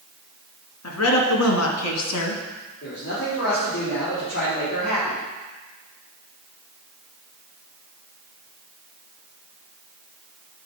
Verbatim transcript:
I've read up the Wilmot case, sir. There's nothing for us to do now but to try to make her happy.